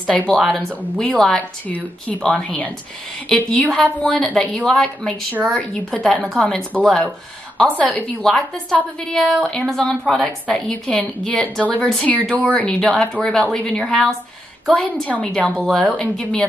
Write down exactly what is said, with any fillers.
staple items we like to keep on hand. If you have one that you like, make sure you put that in the comments below. Also, if you like this type of video, Amazon products that you can get delivered to your door and you don't have to worry about leaving your house, go ahead and tell me down below and give me a